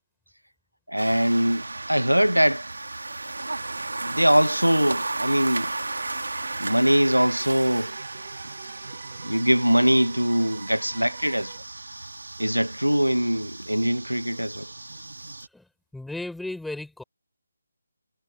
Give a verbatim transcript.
And I heard that they also, I mean, mothers also give money to get selected as well. Is that true in Indian cricket as well? Bravery very